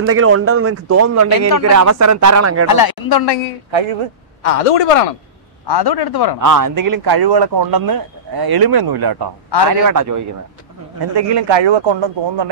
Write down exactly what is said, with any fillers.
എന്തെങ്കിലും ഉണ്ടെന്ന് നിങ്ങൾക്ക് തോന്നുന്നുണ്ടെങ്കിൽ എനിക്കൊരു അവസരം തരണം കേട്ടോ. അല്ല എന്തുണ്ടെങ്കിൽ കഴിവ് ആ അതുകൂടി പറയണം, അതോടെ എടുത്ത് പറയണം. ആ എന്തെങ്കിലും കഴിവുകളൊക്കെ ഉണ്ടെന്ന് എളിമയൊന്നുമില്ല കേട്ടോ. ആരെയും വേണ്ടാ ചോദിക്കുന്നത്. എന്തെങ്കിലും കഴിവൊക്കെ ഉണ്ടെന്ന് തോന്നുന്നുണ്ടെങ്കിൽ